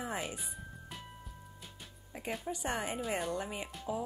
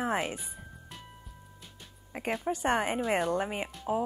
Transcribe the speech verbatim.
Nice. Okay, first uh, anyway, let me